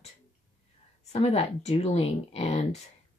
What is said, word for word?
some of that doodling and